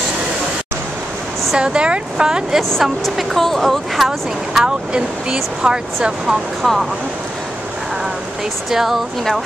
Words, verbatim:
So there in front is some typical old housing out in these parts of Hong Kong. Um, they still, you know,